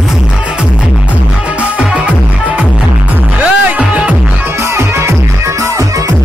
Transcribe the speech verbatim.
(no speech)